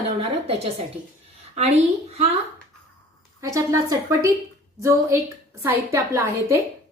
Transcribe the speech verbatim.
बनवणार आहोत त्याच्यासाठी. आणि हा ह्याच्यातला चटपटीत जो एक साहित्य आपलं आहे ते